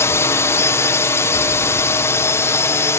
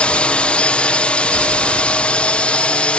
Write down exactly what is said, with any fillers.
(no speech)